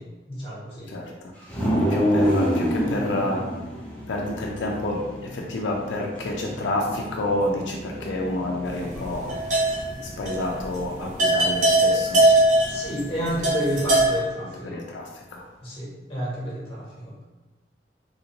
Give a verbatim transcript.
diciamo così. Certo, più per più che per perdita di tempo effettiva perché c'è traffico, dici perché uno è magari un po' spaesato a guidare lo stesso? Sì, e anche per il fatto del traffico. Per il traffico. Sì, e anche per il traffico.